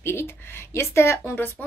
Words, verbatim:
Spirit este un răspuns